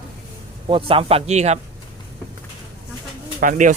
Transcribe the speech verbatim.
โคตรสามฝักยี่ครับฝักเดียว